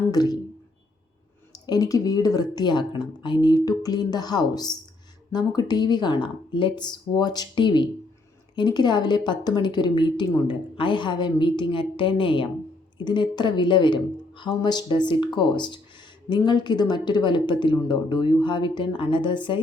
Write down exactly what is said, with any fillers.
Hungry. എനിക്ക് വീട് വൃത്തിയാക്കണം. I need to clean the house. നമുക്ക് ടി വി കാണാം. Let's watch T V. എനിക്ക് രാവിലെ പത്ത് മണിക്കൊരു മീറ്റിംഗ് ഉണ്ട്. I have A meeting at ten A M. ഇതിന് എത്ര വില വരും? How much does it cost? നിങ്ങൾക്കിത് മറ്റൊരു വലുപ്പത്തിലുണ്ടോ? Do you have it in another size?